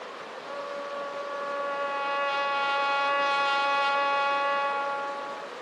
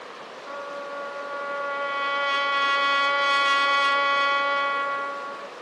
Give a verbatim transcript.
(no speech)